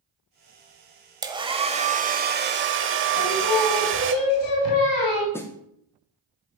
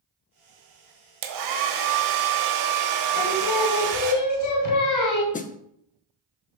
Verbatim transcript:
(no speech)